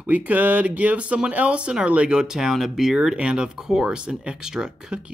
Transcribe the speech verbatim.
We could give someone else in our Lego town a beard and, of course, an extra cookie.